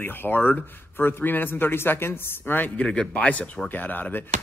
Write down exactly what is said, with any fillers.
hard for three minutes and thirty seconds, right? You get a good biceps workout out of it.